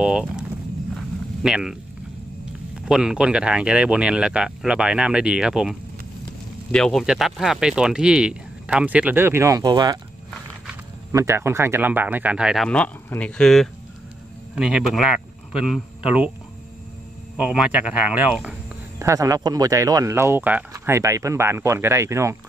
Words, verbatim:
เน่นก้นก้นกระถางจะได้โบเน่นแล้วก็ระบายน้ำได้ดีครับผมเดี๋ยวผมจะตัดภาพไปตอนที่ทำเซตระเดอร์พี่น้องเพราะว่ามันจะค่อนข้างจะลำบากในการถ่ายทำเนาะอันนี้คืออันนี้ให้เบิ่งรากเพิ่นทะลุออกมาจากกระถางแล้วถ้าสำหรับคนโบใจร้อนเราก็ให้ใบเพิ่นบานก่อนก็ได้พี่น้อง